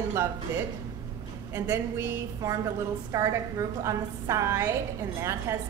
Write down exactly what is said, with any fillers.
loved it. And then we formed a little startup group on the side, and that has